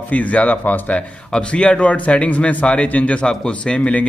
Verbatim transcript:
काफी ज्यादा फास्ट है। अब सी एडवर्ड सेटिंग्स में सारे चेंजेस आपको सेम मिलेंगे।